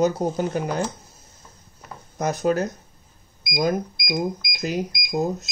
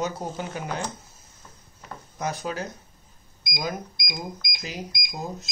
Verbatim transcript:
Password को open करना है। पासवर्ड है वन टू थ्री फोर